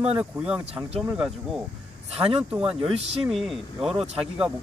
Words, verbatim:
만의 고유한 장점을 가지고 사 년 동안 열심히 여러 자기가